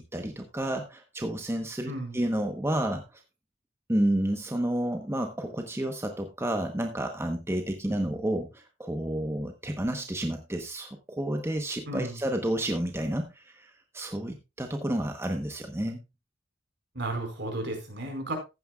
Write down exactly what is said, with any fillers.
いたりとか、挑戦するっていううん。のは、うーん、その、まあ、心地よさとか、なんか安定的なのを、こう、手放してしまって、そこで失敗したうん。らどうしようみたいな、そういったところがあるんですよね。なるほどですね。むか